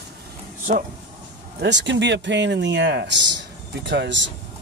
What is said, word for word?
So, this can be a pain in the ass because